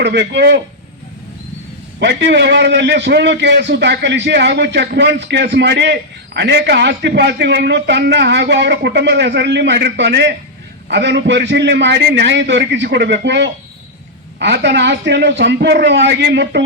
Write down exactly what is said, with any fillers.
ಮಾಡಬೇಕು. ಬಡ್ಡಿ ವ್ಯವಹಾರದಲ್ಲಿ ಸುಳ್ಳು ಕೇಸು ದಾಖಲಿಸಿ ಹಾಗೂ ಚೆಕ್ ಬೌನ್ಸ್ ಕೇಸ್ ಮಾಡಿ ಅನೇಕ ಆಸ್ತಿ ಪಾಸ್ತಿಗಳನ್ನು ತನ್ನ ಹಾಗೂ ಅವರ ಕುಟುಂಬದ ಹೆಸರಲ್ಲಿ ಮಾಡಿರ್ತಾನೆ. ಅದನ್ನು ಪರಿಶೀಲನೆ ಮಾಡಿ ನ್ಯಾಯ ದೊರಕಿಸಿಕೊಡಬೇಕು. ಆತನ ಆಸ್ತಿಯನ್ನು ಸಂಪೂರ್ಣವಾಗಿ ಮುಟ್ಟು